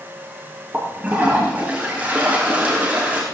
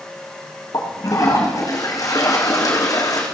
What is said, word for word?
(no speech)